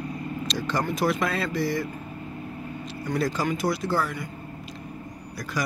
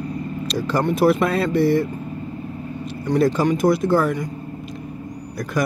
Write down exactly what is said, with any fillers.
They're coming towards my ant bed. I mean, they're coming towards the garden. They're coming.